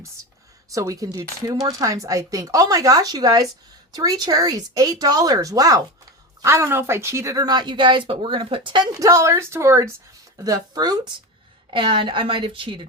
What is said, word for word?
So we can do two more times, I think. Oh my gosh, you guys. Three cherries, eight dollars. Wow. I don't know if I cheated or not, you guys, but we're going to put ten dollars towards the fruit. And I might have cheated